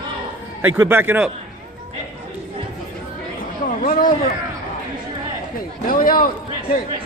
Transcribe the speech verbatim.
Hey, quit backing up. Come on, run over. Okay, belly out. Okay.